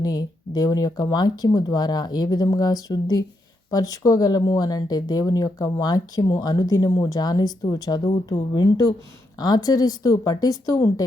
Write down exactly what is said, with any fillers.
దేవుని యొక్క వాక్యము ద్వారా ఏ విధముగా శుద్ధి పరుచుకోగలము అని అంటే దేవుని యొక్క వాక్యము అనుదినము ధ్యానిస్తూ చదువుతూ వింటూ ఆచరిస్తూ పఠిస్తూ ఉంటే